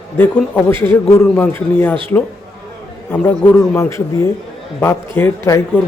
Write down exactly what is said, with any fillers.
দেখুন অবশেষে গরুর মাংস নিয়ে আসলো। আমরা গরুর মাংস দিয়ে ভাত খেয়ে ট্রাই করব।